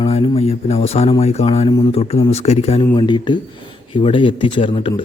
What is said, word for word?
കാണാനും അയ്യപ്പനെ അവസാനമായി കാണാനും ഒന്ന് തൊട്ട് നമസ്കരിക്കാനും വേണ്ടിയിട്ട് ഇവിടെ എത്തിച്ചേർന്നിട്ടുണ്ട്.